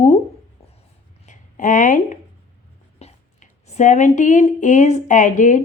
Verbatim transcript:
and seventeen is added